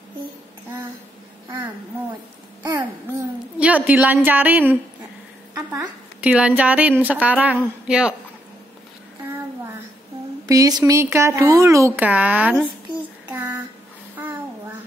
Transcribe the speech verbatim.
Yuk dilancarin. Apa? Dilancarin sekarang. Yuk. Bismika dulu kan.